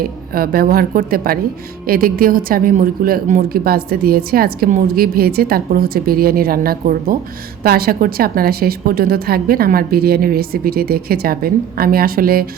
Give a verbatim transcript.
ব্যবহার করতে পারি। এদিক দিয়ে হচ্ছে আমি মুরগিগুলো মুরগি ভাজতে দিয়েছি। আজকে মুরগি ভেজে তারপর হচ্ছে বিরিয়ানি রান্না করব। তো আশা করছি আপনারা শেষ পর্যন্ত থাকবেন, আমার বিরিয়ানির রেসিপিটি দেখে যাবেন। আমি আসলে